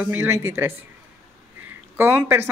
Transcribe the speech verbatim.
dos mil veintitrés con personas